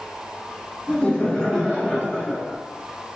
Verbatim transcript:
(no speech)